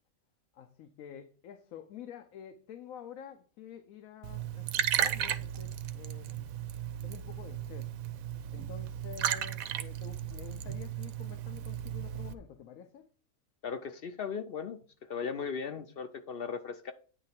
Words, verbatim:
Así que eso, mira, eh, tengo ahora que ir a... Eh, tengo un poco de sed. Entonces, eh, te, me gustaría seguir conversando contigo en otro momento, ¿te parece? Claro que sí, Javier. Bueno, pues que te vaya muy bien. Suerte con la refresca.